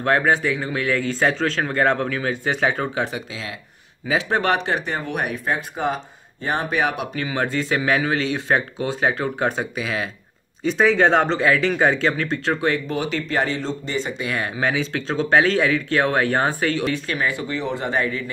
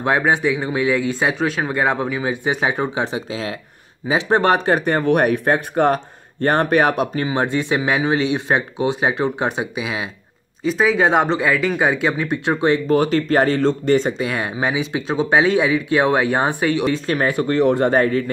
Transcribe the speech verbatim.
Vibrance देखने को मिलेगी, सैचुरेशन वगैरह आप अपनी मर्जी से सेलेक्ट आउट कर सकते हैं। नेक्स्ट पे बात करते हैं वो है इफेक्ट्स का। यहाँ पे आप अपनी मर्जी से मैन्युअली इफेक्ट को सेलेक्ट आउट कर सकते हैं। इस तरीके से आप लोग एडिटिंग करके अपनी पिक्चर को एक बहुत ही प्यारी लुक दे सकते हैं। मैंने इस पिक्चर को पहले ही एडिट किया हुआ है यहाँ से ही, और इसलिए मैं इसको कोई और ज़्यादा एडिट